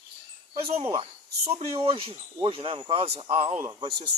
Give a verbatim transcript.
Mas vamos lá. Sobre hoje, hoje, né, no caso, a aula vai ser